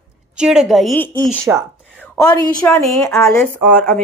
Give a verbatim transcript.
चिढ़ गई ईशा और ईशा ने एलिस और